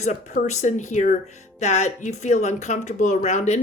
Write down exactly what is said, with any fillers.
a person here that you feel uncomfortable around. And